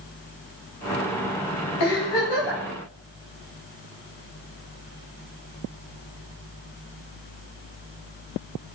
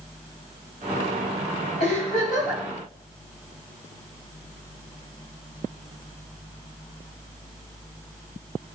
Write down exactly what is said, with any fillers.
(no speech)